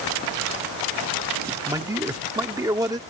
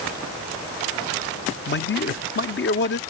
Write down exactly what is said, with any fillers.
My dear, my dear, what is